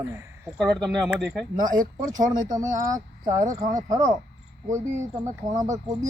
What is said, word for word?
ઉકળવટ તમને આમાં દેખાય ના? એક પણ છોડ નહીં. તમે આ ચારે ખાણે ફરો, કોઈ બી તમે ખોણા પર કોઈ બી